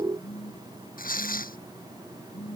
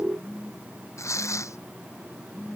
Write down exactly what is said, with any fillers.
(no speech)